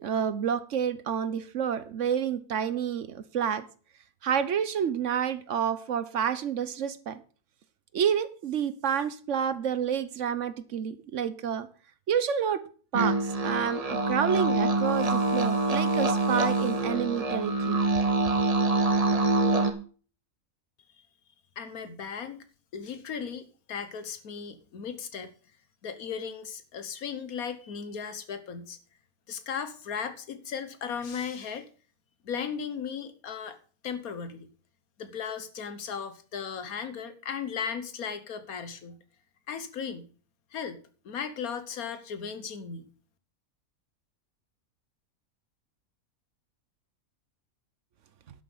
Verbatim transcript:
uh, blockade on the floor, waving tiny flags. Hydration denied uh, for fashion disrespect. Even the pants flap their legs dramatically, like uh, you shall not pass. I'm crawling across the floor like a spy in enemy territory. And my bag literally tackles me mid step. The earrings uh, swing like ninjas' weapons. The scarf wraps itself around my head, blinding me uh, temporarily. The blouse jumps off the hanger and lands like a parachute. I scream, "Help! My clothes are revenging me."